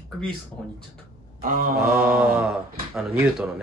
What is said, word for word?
キックビーストの方に行っちゃった。あああのニュートのね